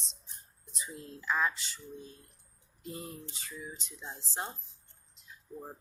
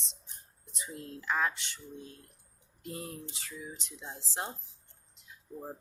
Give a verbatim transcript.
between actually being true to thyself or